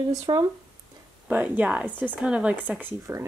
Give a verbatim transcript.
this from. But yeah, it's just kind of like sexy furniture.